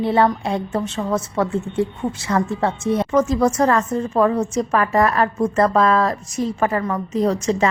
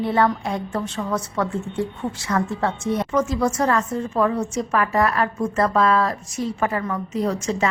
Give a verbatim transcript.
নিলাম একদম সহজ পদ্ধতিতে, খুব শান্তি পাচ্ছি। প্রতি বছর আসরের পর হচ্ছে পাটা আর পুতা বা শিল পাটার মধ্যে হচ্ছে